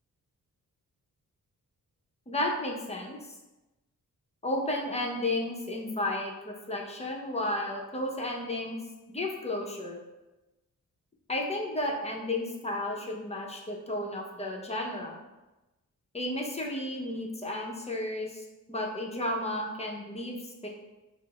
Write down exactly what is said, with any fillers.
That makes sense. Open endings invite reflection, while closed endings give closure. I think the ending style should match the tone of the genre. A mystery needs answers, but a drama can leave